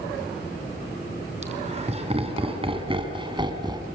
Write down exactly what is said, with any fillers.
(no speech)